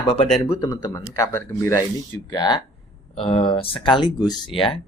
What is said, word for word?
Bapak dan Ibu teman-teman, kabar gembira ini juga eh, sekaligus ya